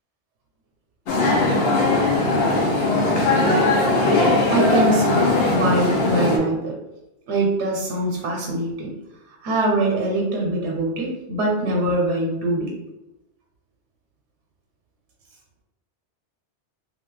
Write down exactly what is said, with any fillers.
I can see why you like it. It does sounds fascinating. I have read a little bit about it, but never went too deep.